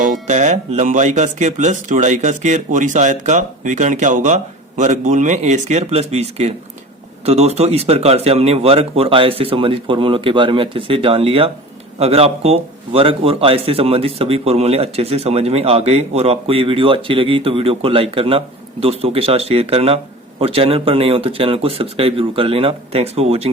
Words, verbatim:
होता है लंबाई का स्क्वायर प्लस चौड़ाई का स्क्वायर, और इस आयत का विकर्ण क्या होगा, वर्गमूल में ए स्क्वायर प्लस बी स्क्वायर। तो दोस्तों इस प्रकार से हमने वर्ग और आयत से संबंधित फॉर्मूलों के बारे में अच्छे से जान लिया। अगर आपको वर्ग और आयत से संबंधित सभी फॉर्मूले अच्छे से समझ में आ गए और आपको ये वीडियो अच्छी लगी तो वीडियो को लाइक करना, दोस्तों के साथ शेयर करना, और चैनल पर नए हो तो चैनल को सब्सक्राइब जरूर कर लेना। Thanks for watching.